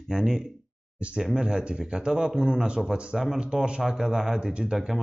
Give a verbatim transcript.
يعني استعمال هاتفك. تضغط من هنا سوف تستعمل طورش هكذا عادي جدا كما